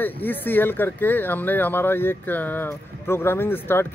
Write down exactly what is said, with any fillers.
ई C L करके हमने हमारा एक प्रोग्रामिंग स्टार्ट